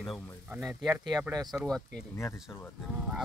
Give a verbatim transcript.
નવ મહિના અને ત્યારથી આપણે શરૂઆત કરી ત્યાંથી શરૂઆત કરી